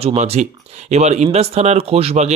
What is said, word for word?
মাঝি। এবার ইন্দাস থানার খোশবাগে